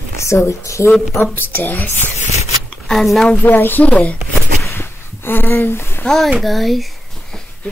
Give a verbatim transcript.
So we came upstairs and now we are here. And hi guys.